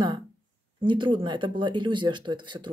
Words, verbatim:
Нетрудно, это была иллюзия, что это все трудно.